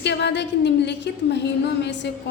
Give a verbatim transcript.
इसके बाद है कि निम्नलिखित महीनों में से